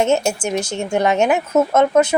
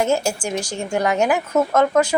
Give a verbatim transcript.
লাগে, এর চেয়ে বেশি কিন্তু লাগে না, খুব অল্প